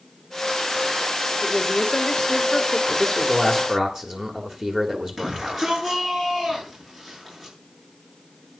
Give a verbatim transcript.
It was misunderstood for fifty. This was the last paroxysm of a fever that was burnt out.